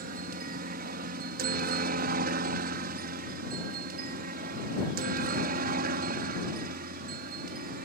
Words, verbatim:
(no speech)